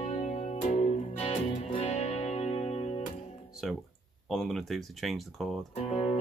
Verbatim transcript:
So all I'm going to do to change the chord